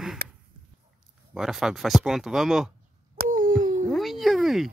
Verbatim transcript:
Bora, Fábio, faz ponto, vamos! Uh, uia, véi!